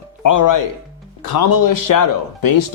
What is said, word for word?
All right, Kamala's shadow, based